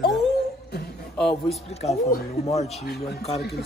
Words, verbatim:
Oh! Ó, oh, vou explicar, família. O Morty, ele é um cara que ele